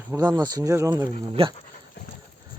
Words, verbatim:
Buradan nasıl ineceğiz onu da bilmiyorum. Gel.